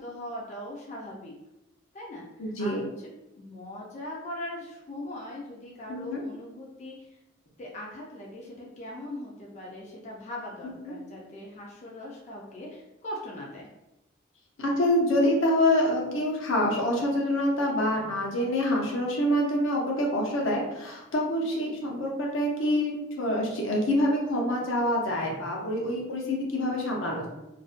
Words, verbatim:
হওয়াটাও স্বাভাবিক। তাই না? জি। আর হচ্ছে মজা করার সময় যদি হু, কারো হু, অনুভূতিতে আঘাত লাগে সেটা কেমন হতে পারে সেটা ভাবা হু, হু। দরকার। যাতে হাস্যরস কাউকে কষ্ট না দেয়। আচ্ছা, যদি তাহলে আ কেউ হাস অসচেতনতা বা না জেনে হাস্যরসের মাধ্যমে অপরকে কষ্ট দেয়, তখন সেই সম্পর্কটা কি স সি কিভাবে ক্ষমা চাওয়া যায় বা পরি ওই পরিস্থিতি কিভাবে সামলানো যায়?